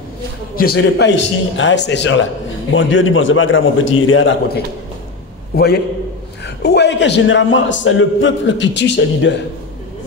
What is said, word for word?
Je ne serai pas ici à ces gens-là. Mon Dieu dit, bon, c'est pas grave, mon petit, il est à côté. Vous voyez? Vous voyez que généralement, c'est le peuple qui tue ses leaders.